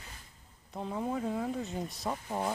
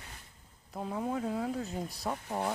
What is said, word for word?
Estão namorando, gente, só pode.